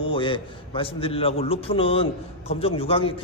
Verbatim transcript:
예, 말씀드리려고 루프는 검정 유광이